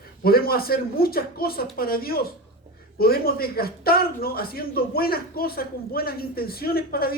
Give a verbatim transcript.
Podemos hacer muchas cosas para Dios. Podemos desgastarnos haciendo buenas cosas con buenas intenciones para Dios.